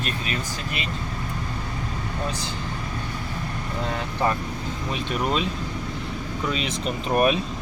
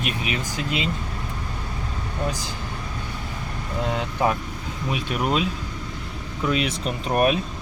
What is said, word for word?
Підігрів сидінь. Ось. Е, так, мультируль, круїз-контроль,